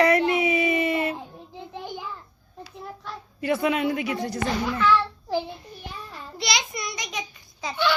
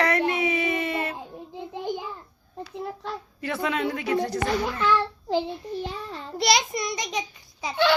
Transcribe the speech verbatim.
Annem. Biraz sana anne de getireceğiz. Diğersini de getir.